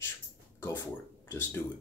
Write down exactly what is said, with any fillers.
go for it. Just do it.